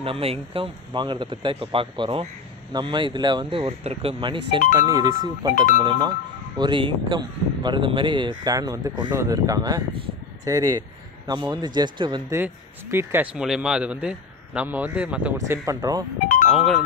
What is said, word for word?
நம்ம இன்கம் வாங்குறத பற்றி தான் இப்போ பார்க்க போகிறோம். நம்ம இதில் வந்து ஒருத்தருக்கு மணி சென்ட் பண்ணி ரிசீவ் பண்ணுறது மூலிமா ஒரு இன்கம் வர்றது மாதிரி பிளான் வந்து கொண்டு வந்திருக்காங்க. சரி, நம்ம வந்து ஜஸ்ட்டு வந்து ஸ்பீட் கேஷ் மூலயமா அது வந்து நம்ம வந்து மற்றவங்களுக்கு சென்ட் பண்ணுறோம். அவங்க